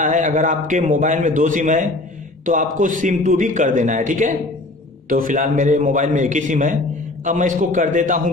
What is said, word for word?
है। अगर आपके मोबाइल में दो सिम है तो आपको सिम टू भी कर देना है, ठीक है। तो फिलहाल मेरे मोबाइल में एक ही सिम है। अब मैं इसको कर देता हूँ